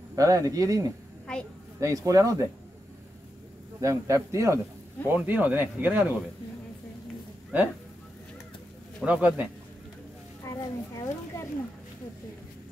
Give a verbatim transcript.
පැලෑන්ද කීයද ඉන්නේ? හයි. දැන් ඉස්කෝලේ යනවද දැන්? දැන් ටැබ් තියනවද? ෆෝන් තියනවද නේ? ඉගෙන ගන්නකො ඔබ. ඈ? මොනවක්වත් නැහැ. අර මේ හැවුම් කරනවා.